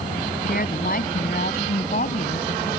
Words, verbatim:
Scared the life clear out of them both of you.